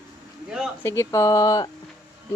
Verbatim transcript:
Sige po.